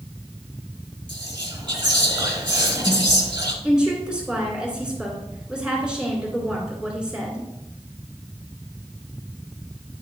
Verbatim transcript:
In truth, the squire, as he spoke, was half ashamed of the warmth of what he said.